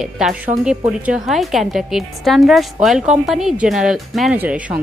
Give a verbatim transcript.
তার সঙ্গে পরিচয় হয় কেন্টাকির স্ট্যান্ডার্ড অয়েল কোম্পানির জেনারেল ম্যানেজারের সঙ্গে।